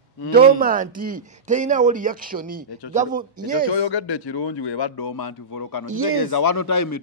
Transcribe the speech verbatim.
dormant teinawo reaction gavu yes ekyo kyoyogedde kirungi weba dormant volcano kitegeeza one time